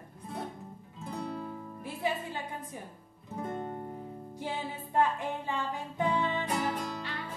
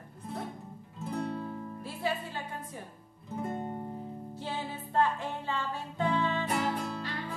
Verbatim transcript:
¿Listo? Dice así la canción. ¿Quién está en la ventana?